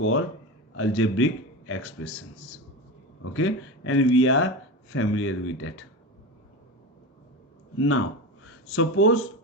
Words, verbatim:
for algebraic expressions. Okay, and we are familiar with that. Now suppose